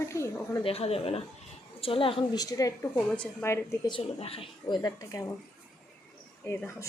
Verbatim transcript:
কি ওখানে দেখা যাবে না। চলো এখন বৃষ্টিটা একটু কমেছে, বাইরের দিকে চলো দেখাই ওয়েদারটা কেমন। এই দেখো